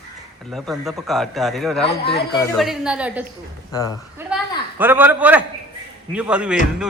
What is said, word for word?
അല്ല ഇപ്പൊ എന്താ കാട്ട് ആരെങ്കിലും ഒരാൾ പോരെ പോരെ പോരെ ഇനിയിപ്പോ അത് വരുന്നു